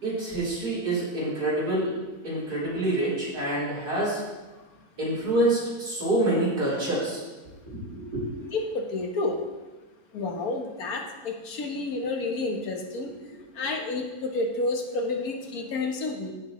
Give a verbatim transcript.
Its history is incredible, incredibly rich and has influenced so many cultures. Sweet potato. Wow, that's actually, you know, really interesting. I eat potatoes probably three times a week.